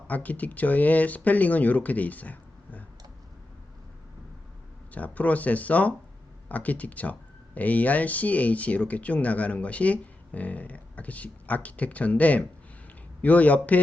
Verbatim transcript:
아키텍처의 스펠링은 이렇게 돼 있어요. 자, 프로세서 아키텍처 에이 알 씨 에이치 이렇게 쭉 나가는 것이 에, 아키텍처인데 요 옆에